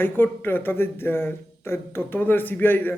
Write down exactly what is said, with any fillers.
high court তাদের তত্ত্বাবধানে CBI